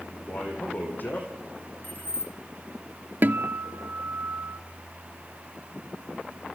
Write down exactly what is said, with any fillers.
Why, hello, Jeff.